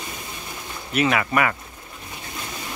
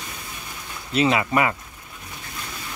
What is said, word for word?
ยิ่งหนักมาก